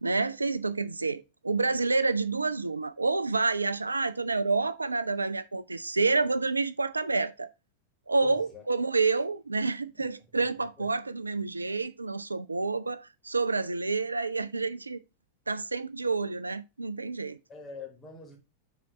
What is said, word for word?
né? Fez, então, quer dizer, o brasileiro é de duas uma. Ou vai e acha, ah, estou na Europa, nada vai me acontecer, eu vou dormir de porta aberta. Ou, é. como eu, né, tranco a porta do mesmo jeito, não sou boba, sou brasileira e a gente está sempre de olho, né? Não tem jeito. É, vamos